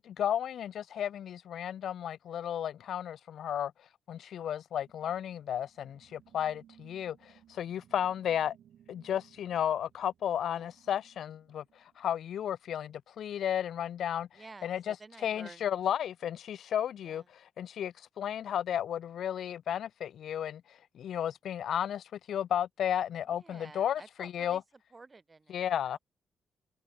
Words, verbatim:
going and just having these random, like, little encounters from her when she was, like, learning this and she applied it to you. So you found that just, you know, a couple honest sessions with how you were feeling depleted and run down, Yeah, and it so then just I changed your learned. life. And she showed you Yeah. and she explained how that would really benefit you and, you know, was being honest with you about that and it opened the Yeah, I doors for felt really you. supported in it. Yeah.